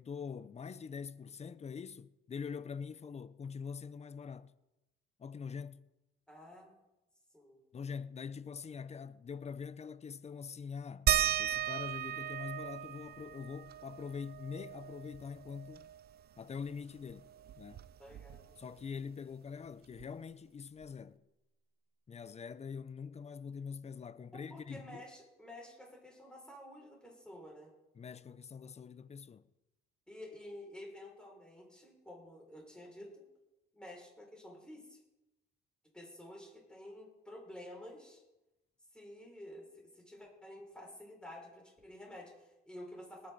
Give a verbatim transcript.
Tô mais de dez por cento, é isso? Ele olhou para mim e falou, continua sendo mais barato. Ó que nojento. Ah, sim. Nojento. Daí, tipo assim, aque- deu para ver aquela questão assim, ah, esse cara já viu que aqui é mais barato, eu vou, apro- eu vou aproveitar, me aproveitar enquanto, até o limite dele, né? Tá ligado? Só que ele pegou o cara errado, porque realmente isso me azeda. Me azeda e eu nunca mais botei meus pés lá. É Comprei porque aqueles dias, mexe, mexe com essa questão da saúde da pessoa, né? mexe com a questão da saúde da pessoa. E, e, eventualmente, como eu tinha dito, mexe com a questão do vício. De pessoas que têm problemas se, se, se tiverem facilidade para adquirir remédio. E o que você está